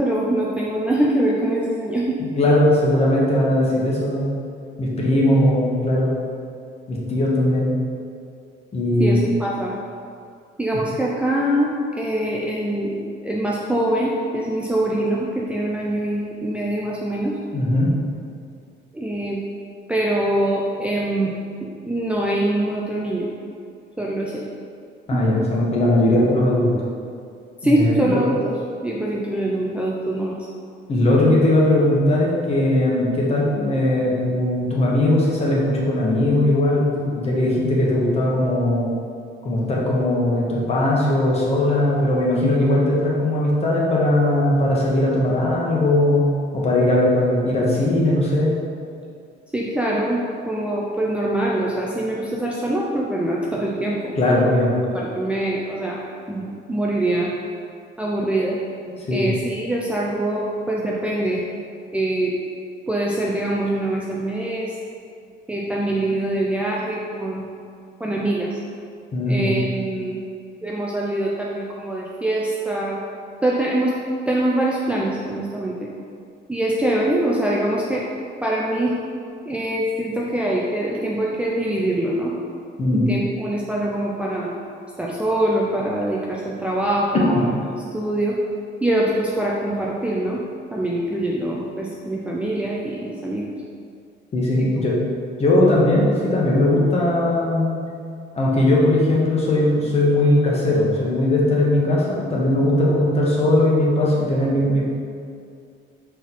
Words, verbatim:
pero no tengo nada que ver con ese señor. Claro, seguramente van a decir eso mis primos o, claro, mis tíos también. Sí, eso Y pasa. Digamos que acá eh, el, el más joven es mi sobrino, que tiene un año y medio más o menos. ujú, Eh, pero em, no hay ningún otro niño, solo es él. ah, ya son la mayoría puros adultos. Sí, solo Eh, adultos, y pues incluyendo adultos nomás. lo otro que te iba a preguntar es que, ¿qué tal eh, tu- tus amigos? Si sales mucho con amigos igual, ya que dijiste que te gustaba como, como estar como en tu espacio, sola, pero me imagino que igual tendrás como amistades para, para salir a tomar algo o para ir a ver, ir al cine, no sé. Sí, claro, como pues normal, o sea, sí me gusta estar sola, pero pues no todo el tiempo. Claro, obvio, Aparte me, o sea, m- moriría aburrida. Eh, sí. Sí, yo salgo, pues depende. Eh, puede ser, digamos, una vez al mes. Eh, también he ido de viaje con, con amigas. Mm, Em, hemos salido también como de fiesta. Entonces, tenemos, tenemos varios planes, honestamente. Y es chévere, o sea, digamos que para mí eh, siento que hay, el tiempo hay que dividirlo, ¿no? Un mm, tiempo, un espacio como para estar solo, para dedicarse al trabajo, al estudio, y el otro pues para compartir, ¿no? También incluyendo pues mi familia y mis amigos. sí, sí. ¿Y tú? Yo, yo también, sí, también me gusta. Aunque yo, por ejemplo, soy, soy muy casero, soy muy de estar en mi casa, también me gusta como estar solo en mi espacio y tener mi, mi